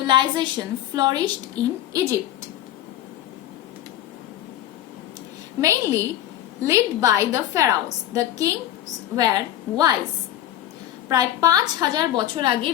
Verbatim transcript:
civilization flourished in Egypt, mainly led by the pharaohs. The kings were wise. প্রায় পাঁচ হাজার বছর আগে